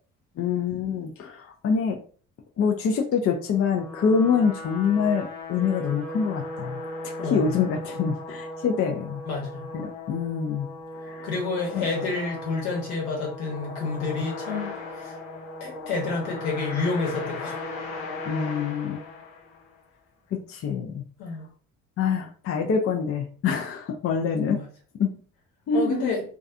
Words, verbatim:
음. 아니 뭐 주식도 좋지만 금은 정말 의미가 너무 큰 것 같아요. 특히 요즘 같은 시대에. 맞아요. 네. 음. 그리고 애들 돌잔치에 받았던 금들이 참 애, 애들한테 되게 유용했었던 것 같아요. 음. 그치. 어. 아휴 다 애들 건데 원래는. 어 근데